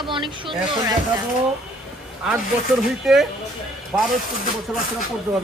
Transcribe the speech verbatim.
অনেক সুন্দর। এখন দেখাবো আট বছর হইতে বারো চোদ্দ বছর বাচ্চারা পড়তে পারবে।